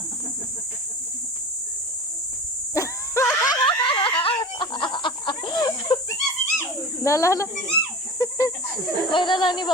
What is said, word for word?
Nalala. May nalani ba?